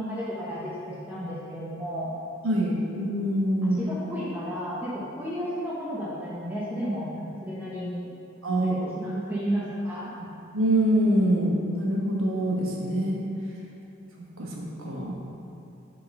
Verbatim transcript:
ま猫までアデジクしたんですけれども、はい。うーん。味が濃いから、結構濃い味のものだったり、もやしでもなんかそれなりにああ。食べれてしまうと言いますか。うーん、なるほどですね。そっかそっか。